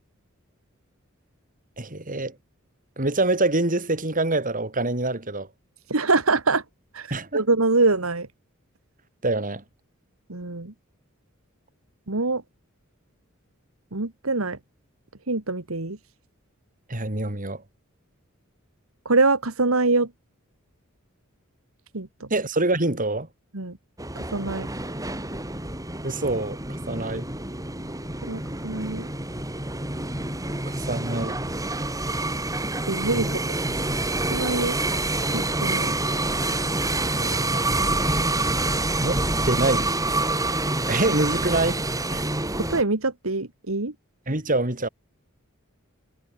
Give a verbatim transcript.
えー、めちゃめちゃ現実的に考えたらお金になるけど、なぞなぞじゃない。だよね。うん。もう、持ってない。ヒント見ていい？はい、見よう見よこれは貸さないよ。ヒント。う。え、それがヒント？うん。貸さない。嘘、貸さない。これは貸さないよ。貸さない。ビビリとか。貸さないよ。持ってない。持ってない。え、むずくない？答え見ちゃっていい？いい？見ちゃおう見ちゃおう。